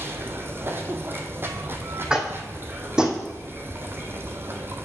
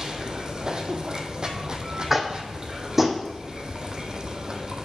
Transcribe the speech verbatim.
(no speech)